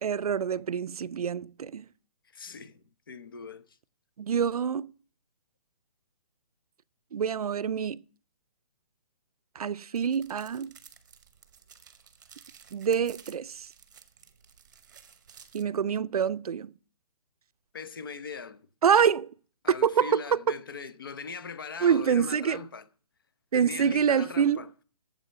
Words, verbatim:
Error de principiante. Sí, sin duda. Yo voy a mover mi alfil a D tres. Y me comí un peón tuyo. Pésima idea. ¡Ay! Alfil a D tres. Lo tenía preparado. Uy, pensé que, pensé que el alfil...